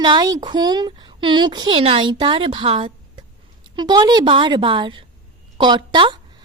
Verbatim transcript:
নাই ঘুম, মুখে নাই তার ভাত। বলে বারবার, কর্তা